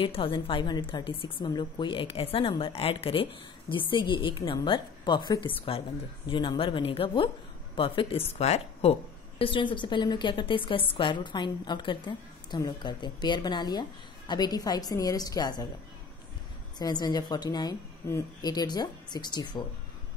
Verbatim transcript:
Eight thousand five hundred thirty six में हम लोग कोई एक ऐसा नंबर ऐड करें जिससे ये एक नंबर परफेक्ट स्क्वायर बन जाए, जो नंबर बनेगा वो परफेक्ट स्क्वायर हो। तो स्टूडेंट सबसे पहले हम लोग क्या करते हैं, इसका स्क्वायर रूट फाइंड आउट करते हैं। तो हम लोग करते हैं पेयर बना लिया। अब एटी फाइव से नियरेस्ट क्या आ जाएगा, सेवन सेवन जा फोर्टी नाइन, एट एट जा सिक्सटी फोर,